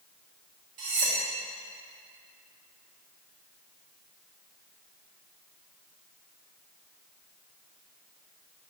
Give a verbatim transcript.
(no speech)